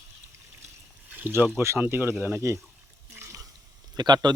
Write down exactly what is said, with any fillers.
যজ্ঞ শান্তি করে দিলে নাকি? এই কাঠটা